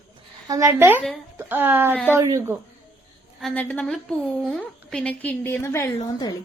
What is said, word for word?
എന്നിട്ട് തൊഴുകും. എന്നിട്ട് നമ്മൾ പൂവും പിന്നെ കിണ്ടിന്ന് വെള്ളവും തെളിക്കും.